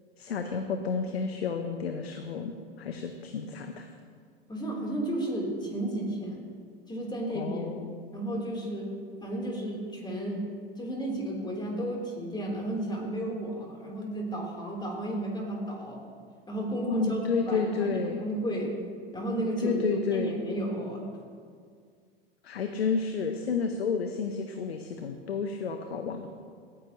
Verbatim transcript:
夏天或冬天需要用电的时候，还是挺惨的。好像好像就是前几天，就是在那边，哦，然后就是反正就是全就是那几个国家都停电了，然后你想没有网，然后那导航导航也没办法导，然后公共交通吧对对好像也很对崩溃，然后那个酒对对酒店也没对，有，还真是，现在所有的信息处理系统都需要靠网。